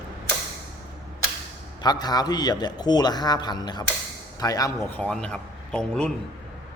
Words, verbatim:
พักเท้าที่เหยียบเนี่ยคู่ละห้าพันนะครับไทอัมหัวค้อนนะครับตรงรุ่น